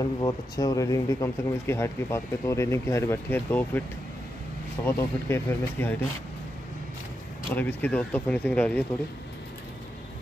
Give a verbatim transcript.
भी बहुत अच्छा है और रेलिंग भी कम से कम इसकी हाइट की बात करें तो रेलिंग की हाइट बैठी है दो फिट सवा दो फिट के एयरफेयर में इसकी हाइट है। और अभी इसकी दोस्तों फिनिशिंग रह रही है थोड़ी।